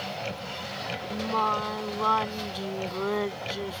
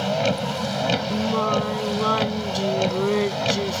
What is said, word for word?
My lunge bridges.